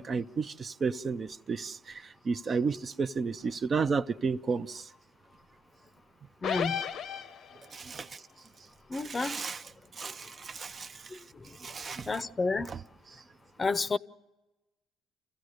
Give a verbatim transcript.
I wish this person is this. Is I wish this person is this. So that's how the thing comes. Hmm. Okay, that's fair. As for